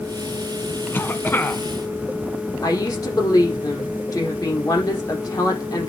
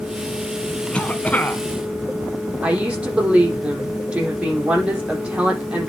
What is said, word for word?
I used to believe them to have been wonders of talent and